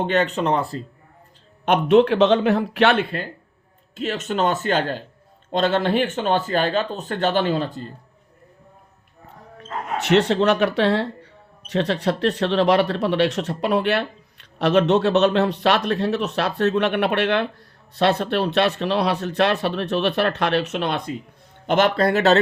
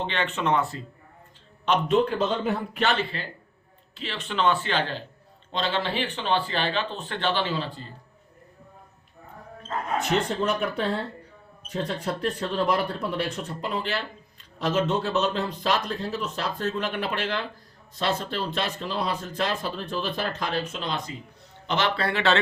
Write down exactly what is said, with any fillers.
हो गया एक सौ नवासी। अब दो के बगल में हम क्या लिखें कि एक सौ नवासी आ जाए, और अगर नहीं एक सौ नवासी आएगा तो उससे ज़्यादा नहीं होना चाहिए। छः से गुना करते हैं, छः से छत्तीस, छः दूना बारह, तिरपन, तो एक सौ छप्पन हो गया। अगर दो के बगल में हम सात लिखेंगे तो सात से ही गुना करना पड़ेगा। सात सत्ते उनचास के नौ हासिल चार, सात दूनी चौदह, चार अठारह, एक सौ नवासी। अब आप कहेंगे डायरेक्ट